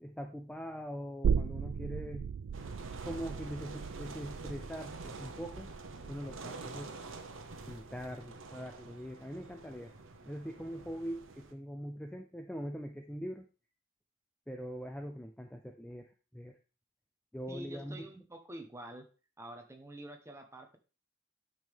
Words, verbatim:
está ocupado, cuando uno quiere como que desestresarse un poco, uno lo que hace es pintar, dibujar, leer. A mí me encanta leer. Eso sí es como un hobby que tengo muy presente. En este momento me quedé sin libros, pero es algo que me encanta hacer, leer, leer. Yo Sí, yo leía estoy muy... un poco igual. Ahora tengo un libro aquí a la par,